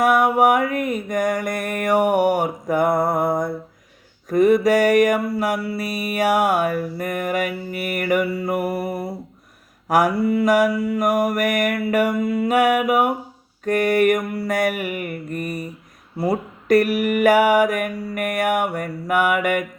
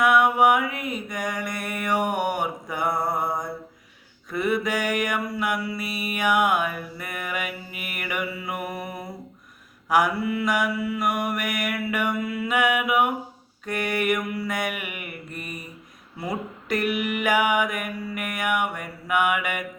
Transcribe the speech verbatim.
വഴികളെ ഓർത്താൽ ഹൃദയം നന്ദിയാൽ നിറഞ്ഞിടുന്നു. അന്നന്നു വേണ്ടുന്നതൊക്കെയും നൽകി മുട്ടില്ലാതെന്നെ അവൻ നടത്തി.